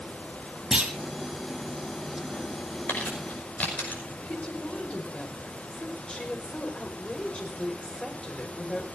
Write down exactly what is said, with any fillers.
It reminded them that she had so outrageously accepted it without